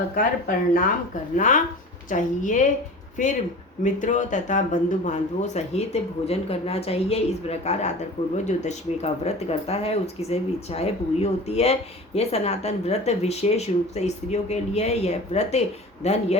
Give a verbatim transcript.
कर प्रणाम करना चाहिए। फिर मित्रों तथा बंधु बांधवों सहित भोजन करना चाहिए। इस प्रकार आदरपूर्वक जो दशमी का व्रत करता है उसकी सभी इच्छाएं पूरी होती है। यह सनातन व्रत विशेष रूप से स्त्रियों के लिए, यह व्रत धन